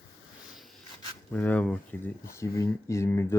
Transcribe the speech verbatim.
Merhaba kedi. iki bin yirmi dört